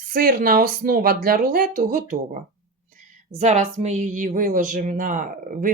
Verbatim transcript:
Сирна основа для рулету готова. Зараз ми її виложимо на